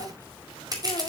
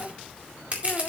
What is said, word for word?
(no speech)